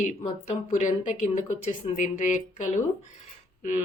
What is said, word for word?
మొత్తం పురంతా కిందకు వచ్చేసింది రెక్కలు.